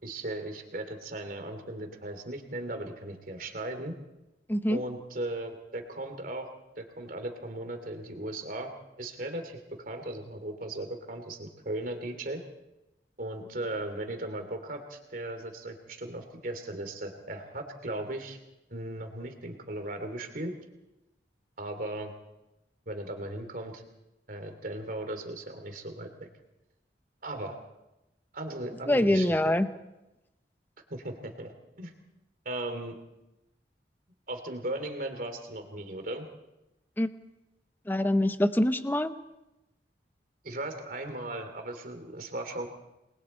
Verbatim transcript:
Ich, äh, ich werde jetzt seine anderen Details nicht nennen, aber die kann ich dir ja schreiben. Mhm. Und äh, der kommt auch, der kommt alle paar Monate in die U S A, ist relativ bekannt, also in Europa sehr bekannt, ist ein Kölner D J. Und äh, wenn ihr da mal Bock habt, der setzt euch bestimmt auf die Gästeliste. Er hat, glaube ich, noch nicht in Colorado gespielt, aber wenn er da mal hinkommt, äh, Denver oder so ist ja auch nicht so weit weg. Aber andere, das andere genial. ähm, auf dem Burning Man warst du noch nie, oder? Leider nicht. Warst du da schon mal? Ich war erst einmal, aber es, es war schon